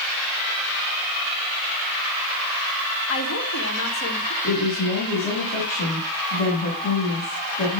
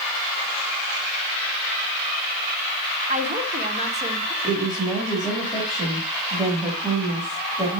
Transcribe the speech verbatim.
I hope we are not so important. It was more his own affection than her kindness that